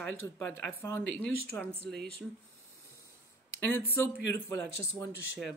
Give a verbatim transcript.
childhood, but I found the English translation and it's so beautiful. I just want to share.